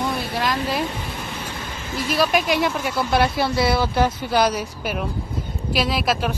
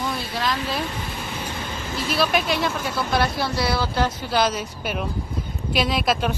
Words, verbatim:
Muy grande. Y digo pequeña porque a comparación de otras ciudades, pero tiene catorce